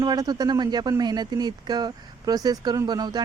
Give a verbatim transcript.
वाढत होतं ना, म्हणजे आपण मेहनतीने इतकं प्रोसेस करून बनवतो